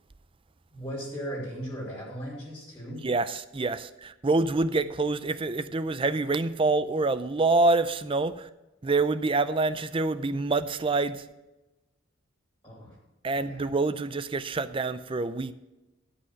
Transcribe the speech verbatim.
Was there a danger of avalanches too? Yes, yes. Roads would get closed if it, if there was heavy rainfall or a lot of snow. There would be avalanches. There would be mudslides, oh, and the roads would just get shut down for a week.